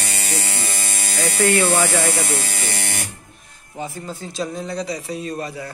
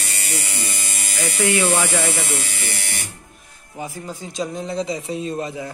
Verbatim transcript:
देखिए ऐसे ही आवाज आएगा दोस्तों। वॉशिंग मशीन चलने लगा तो ऐसे ही आवाज आएगा।